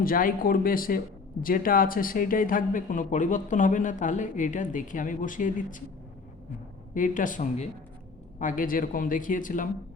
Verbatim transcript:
যাই করবে সে যেটা আছে সেইটাই থাকবে, কোনো পরিবর্তন হবে না। তাহলে এইটা দেখে আমি বসিয়ে দিচ্ছি। এইটার সঙ্গে আগে যেরকম দেখিয়েছিলাম